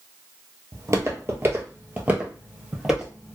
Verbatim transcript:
(no speech)